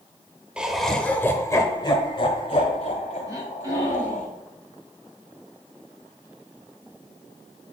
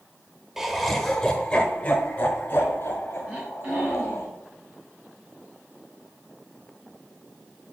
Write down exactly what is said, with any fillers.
(no speech)